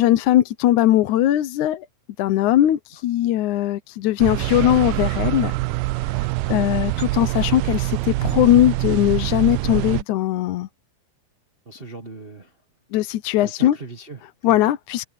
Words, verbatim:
jeune femme qui tombe amoureuse d'un homme qui, heu, qui devient violent envers elle, heu, tout en sachant qu'elle s'était promis de ne jamais tomber dans Dans ce genre de de de situation. cercle vicieux. Ouais. Voilà, puisque